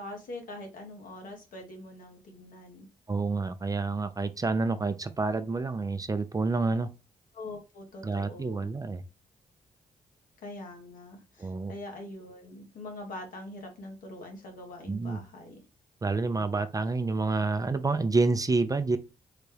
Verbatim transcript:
Kasi kahit anong oras puwede mo ng tingnan. Oo nga, kaya nga kahit saan ano, kahit sa palad mo lang, eh, cellphone lang ano? Opo, Dati totoo. wala, eh. Kaya nga. Oo. Kaya ayun, yung mga bata ang hirap ng turuan sa gawaing Mm. bahay. Lalo na yung mga bata ngayon, yung mga ano ba nga, Gen Z ba, Gen